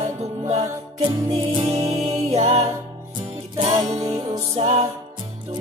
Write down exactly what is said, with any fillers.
Gugma kaniya kita iniusa